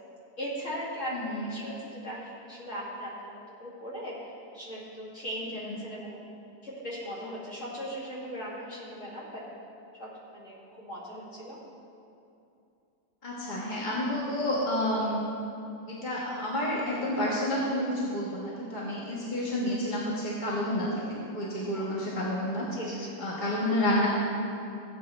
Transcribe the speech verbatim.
এছাড়া কি আর নেই। আসলে যেটা আসলে আপনি আপনার মতো করে করে আসলে একটু চেঞ্জ এনেছেন এবং খেতে বেশ মজা হচ্ছে। সচরাচর যেভাবে রান্না হয় সেভাবে না। বাট সচ মানে খুব মজা হচ্ছিল। আচ্ছা হ্যাঁ, আমি বলব আম এটা আ আমার একদম পার্সোনাল কোনো কিছু বলব না। কিন্তু আমি ইন্সপিরেশন নিয়েছিলাম হচ্ছে কালো ভুনা থেকে। ওই যে গরুর মাংসের কালো ভুনা। জি, জি, জি। আ কালো ভুনা রান্না